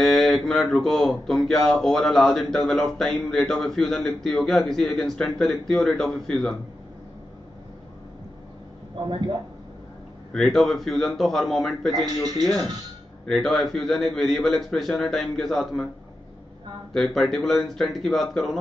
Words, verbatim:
एक मिनट रुको, तुम क्या over a large interval of time rate of effusion लिखती हो क्या? किसी एक इंस्टेंट पे लिखती हो rate of effusion? Rate of effusion तो हर मोमेंट पे चेंज होती है। रेट ऑफ एफ्यूजन एक वेरिएबल एक्सप्रेशन है टाइम के साथ में, तो एक पर्टिकुलर इंस्टेंट की बात करो ना।